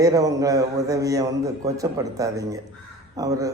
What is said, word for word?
செய்கிறவங்க உதவியை வந்து கொச்சப்படுத்தாதீங்க. அவர்